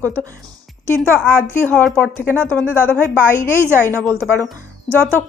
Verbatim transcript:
করতো, কিন্তু আদ্রি হওয়ার পর থেকে না তোমাদের দাদাভাই বাইরেই যায় না বলতে পারো। যত